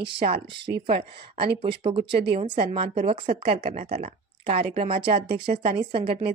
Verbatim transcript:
शाल, श्रीफळ आणि पुष्पगुच्छ देऊन सन्मानपूर्वक सत्कार करण्यात आला। कार्यक्रमाच्या अध्यक्षस्थानी संघटनेचे